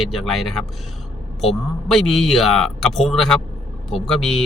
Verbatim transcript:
เป็นอย่างไรนะครับผมไม่มีเหยื่อกระพงนะครับผมก็มี